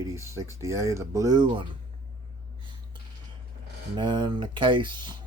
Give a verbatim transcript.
eighty sixty A, the blue one. And then the case